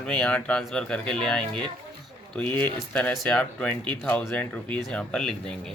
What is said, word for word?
में यहाँ ट्रांसफ़र करके ले आएंगे तो ये इस तरह से आप ट्वेंटी थाउजेंड रुपीज़ यहाँ पर लिख देंगे।